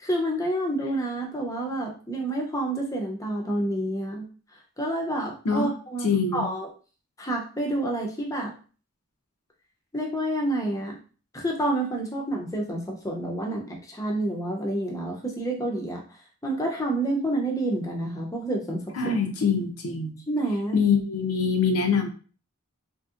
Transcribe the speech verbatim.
คือมันก็อยากดูนะแต่ว่าแบบยังไม่พร้อมจะเสียน้ำตาตอนนี้อะก็เลยแบบเออเนาะจริงขอพักไปดูอะไรที่แบบเรียกว่ายังไงอะคือตอนเป็นคนชอบหนังสืบสวนสอบสวนแบบว่าหนังแอคชั่นหรือว่าอะไรอย่างเงี้ยแล้วคือซีรีส์เกาหลีอะมันก็ทำเรื่องพวกนั้นได้ดีเหมือนกันนะคะพวกสืบสวนสอบใช่สวนจริงจริงใช่ไหมมีมีมีแนะนำ